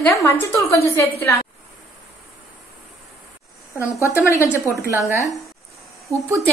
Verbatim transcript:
மஞ்சத்தூள் கொஞ்சம் சேர்த்துக்கலாம். நம்ம கொத்தமல்லி கொஞ்சம் போட்டுக்கலாங்க. உப்பு